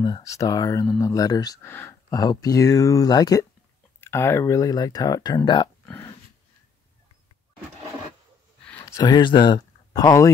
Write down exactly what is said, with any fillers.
the star and then the letters. I hope you like it. I really liked how it turned out. So here's the poly